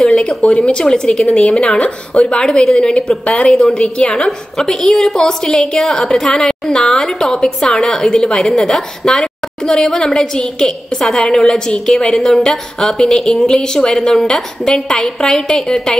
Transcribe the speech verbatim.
ിലേക്ക് ഒരുമിച്ച് വിളിച്ചിരിക്കുന്ന നിയമനമാണ്. ഒരുപാട് പേര് ഇതിനുവേണ്ടി പ്രിപ്പയർ ചെയ്തുകൊണ്ടിരിക്കുകയാണ്. അപ്പൊ ഈ ഒരു പോസ്റ്റിലേക്ക് പ്രധാനമായിട്ടും നാല് ടോപ്പിക്സ് ആണ് ഇതിൽ വരുന്നത്. നാല് എന്ന് പറയുമ്പോൾ നമ്മുടെ ജി കെ, സാധാരണയുള്ള ജി കെ വരുന്നുണ്ട്, പിന്നെ ഇംഗ്ലീഷ് വരുന്നുണ്ട്, ദെൻ ടൈപ്പ് റൈറ്റിംഗ്